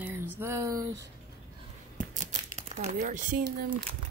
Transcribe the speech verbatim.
There's those. Probably already seen them.